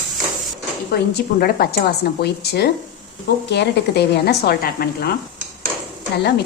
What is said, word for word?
இப்போ இஞ்சி பூண்டோட பச்சை வாசனை போயிடுச்சு. இப்போது கேரட்டுக்கு தேவையான சால்ட் ஆட் பண்ணிக்கலாம். நல்லா